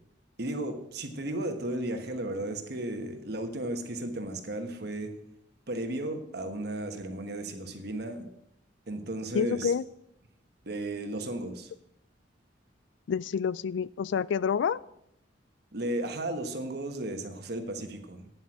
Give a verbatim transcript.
Y digo, si te digo de todo el viaje, la verdad es que la última vez que hice el temazcal fue previo a una ceremonia de psilocibina. ¿Y eso qué es? Entonces, eh, los hongos. De psilocibina. O sea, ¿qué droga? Le, ajá, los hongos de San José del Pacífico.